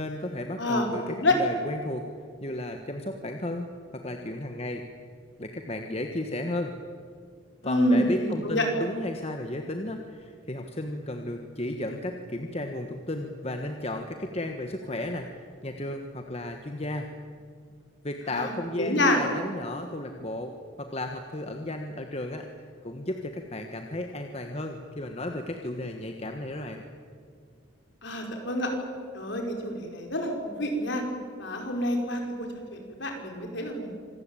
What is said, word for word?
Nên có thể bắt đầu từ các chủ đề quen thuộc như là chăm sóc bản thân hoặc là chuyện hàng ngày để các bạn dễ chia sẻ hơn. Còn để biết Ừm, thông công tin nhận. đúng hay sai về giới tính á, thì học sinh cần được chỉ dẫn cách kiểm tra nguồn thông tin và nên chọn các cái trang về sức khỏe nè, nhà trường hoặc là chuyên gia. Việc tạo À, không đúng gian như là nha. nhóm nhỏ, câu lạc bộ hoặc là hộp thư ẩn danh ở trường á cũng giúp cho các bạn cảm thấy an toàn hơn khi mà nói về các chủ đề nhạy cảm này đó bạn. À, dạ vâng ạ. Trời ơi, cái chủ đề này rất là thú vị nha. Và hôm nay qua cái cuộc trò chuyện với bạn mình mới thấy là mình